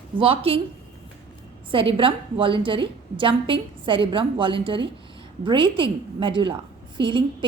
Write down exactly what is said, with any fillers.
walking cerebrum voluntary, jumping cerebrum voluntary, breathing medulla, feeling pain